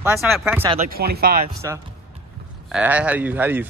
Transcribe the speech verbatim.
Last time at practice I had like twenty-five, so. How do you, how do you